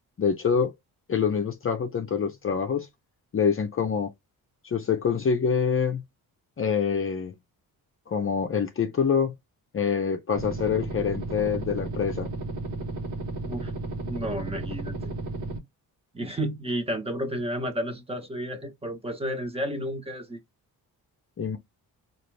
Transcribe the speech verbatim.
De hecho, en los mismos trabajos, dentro de los trabajos, le dicen como, si usted consigue eh, como el título, eh, pasa a ser el gerente de la empresa. Uf, no, imagínate. Y, y tanto profesional matándose toda su vida por un puesto gerencial y nunca así. Y